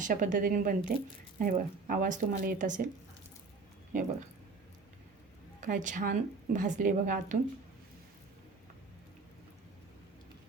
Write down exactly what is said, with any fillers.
अशा पद्धतीने बनते. हे बघा, आवाज तुम्हाला येत असेल. हे बघा काय छान भाजले बघा आतून.